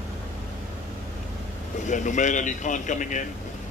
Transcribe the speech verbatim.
Numair Ali Khan coming in.